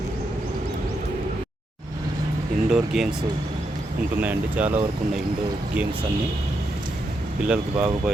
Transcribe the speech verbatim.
indoor games ఉంటున్నాయండి, చాలా వరకు ఉన్నాయి ఇండోర్ గేమ్స్ అన్నీ పిల్లలకు బాగా